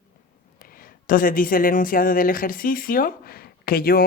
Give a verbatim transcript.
Entonces dice el enunciado del ejercicio que yo